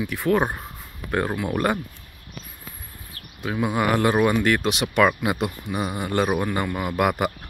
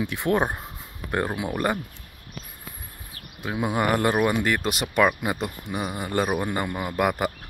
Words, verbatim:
twenty-four, pero maulan. Ito yung mga laruan dito sa park na to, na laruan ng mga bata.